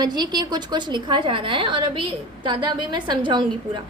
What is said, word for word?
समझिए कि कुछ कुछ लिखा जा रहा है और अभी दादा अभी मैं समझाऊंगी पूरा।